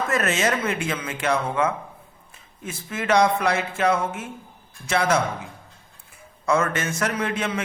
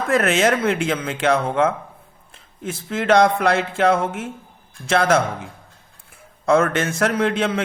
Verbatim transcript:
पे rare medium में क्या होगा, स्पीड ऑफ लाइट क्या होगी, ज़्यादा होगी, और डेंसर मीडियम में